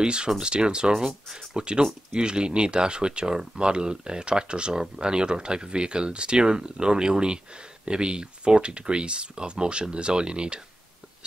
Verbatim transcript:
from the steering servo, but you don't usually need that with your model uh, tractors or any other type of vehicle. The steering normally only maybe forty degrees of motion is all you need.